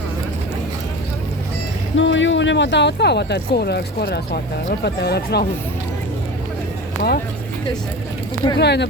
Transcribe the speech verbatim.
no ju nemad tahavad ka vaata, et kool oleks korras, vaata, õpetaja oleks rahul. Kes? Ukraina